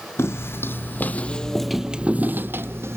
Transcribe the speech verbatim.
(no speech)